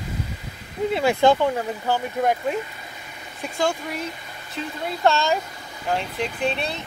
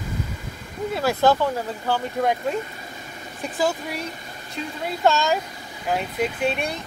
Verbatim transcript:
You can get my cell phone number and call me directly. six oh three, two three five, nine six eight eight.